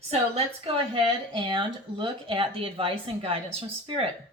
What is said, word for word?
So let's go ahead and look at the advice and guidance from Spirit.